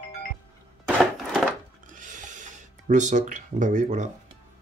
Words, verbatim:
Le socle, bah oui, voilà.